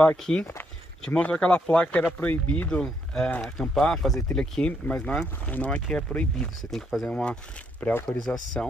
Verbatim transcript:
Aqui, te mostro aquela placa que era proibido é, acampar, fazer trilha aqui, mas não é, não é que é proibido, você tem que fazer uma pré-autorização.